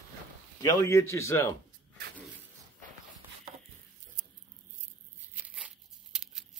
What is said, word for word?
Go get you some.